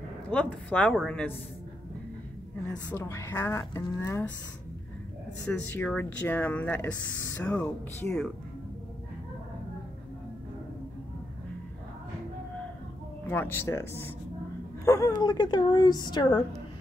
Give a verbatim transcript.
I love the flower in his in his little hat and this. It says you're a gem. That is so cute. Watch this. Look at the rooster.